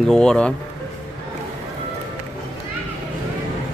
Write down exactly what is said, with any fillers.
Går då.